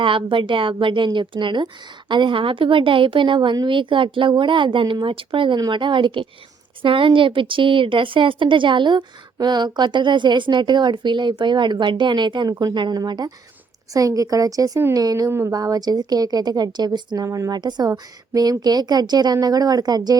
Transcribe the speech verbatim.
Happy birthday happy birthday అని చెప్తున్నాడు. అది హ్యాపీ బర్త్డే అయిపోయిన వన్ వీక్ అట్లా కూడా దాన్ని మర్చిపోలేదు అనమాట. వాడికి స్నానం చేయించి డ్రెస్ వేస్తుంటే చాలు కొత్త డ్రెస్ వేసినట్టుగా వాడు ఫీల్ అయిపోయి వాడి బర్త్డే అని అయితే అనుకుంటున్నాడు అనమాట. సో ఇంక ఇక్కడ వచ్చేసి నేను మా బావ వచ్చేసి కేక్ అయితే కట్ చేపిస్తున్నాం అనమాట. సో మేము కేక్ కట్ చేయరన్నా కూడా వాడు కట్ చే